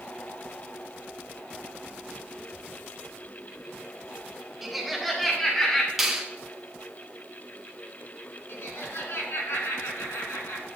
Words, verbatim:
(no speech)